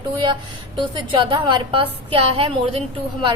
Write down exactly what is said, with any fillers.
to या to से ज्यादा हमारे पास क्या है, मोर देन टू हमारे